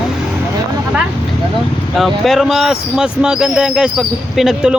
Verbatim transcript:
Ano ka ba? Uh, pero mas mas maganda yan guys pag pinagtulong